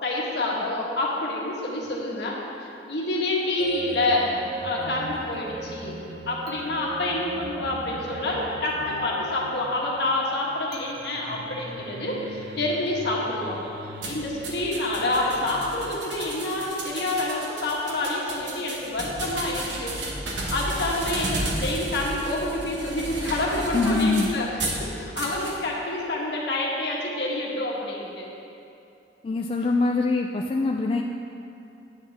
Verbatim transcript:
தயிர் சாதம் அப்படின்னு சொல்லி சொல்லுங்க. இதுவே டிவில அ கரண்ட் போயிடுச்சு அப்படின்னா, அப்ப என்ன பண்ணுவா அப்படின்னு சொன்னா, டக்குனு பார்த்து சாப்பிடுவா. அவ தான் சாப்பிடுறது என்ன அப்படிங்கிறது தெரிஞ்சு சாப்பிடுவா. இந்த ஸ்க்ரீனால அவ சாப்பிடுறது கூட என்னான்னு தெரியாத அளவுக்கு சாப்பிடுறாளேன்னு சொல்லிட்டு எனக்கு வருத்தமா இருக்கு. அதுக்காகவே எனக்கு டெய்லி கரண்ட் போகணுமே சொல்லிட்டு கலக்கமா வீட்ல அவங்களுக்கு அட்லீஸ்ட் அந்த டயத்தையாச்சும் தெரியட்டும் அப்படின்ட்டு. நீங்க சொல்ற மாதிரி பசங்க அப்படிதான்